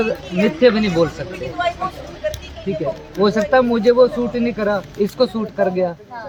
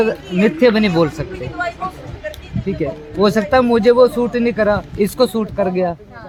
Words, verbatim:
मिथ्या भी नहीं बोल सकते, ठीक है। हो सकता है मुझे वो सूट नहीं करा, इसको सूट कर गया।